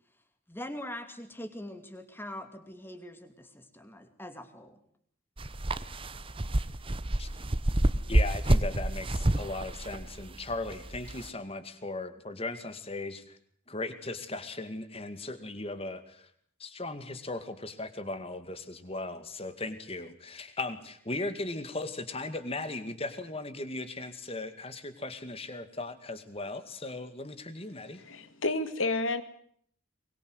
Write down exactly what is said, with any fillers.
then we're actually taking into account the behaviors of the system as, as a whole. Yeah, I think that that makes a lot of sense. And Charlie, thank you so much for, for joining us on stage. Great discussion. And certainly you have a strong historical perspective on all of this as well. So thank you. Um, we are getting close to time, but Maddie, we definitely want to give you a chance to ask your question or share a thought as well. So let me turn to you, Maddie. Thanks, Aaron.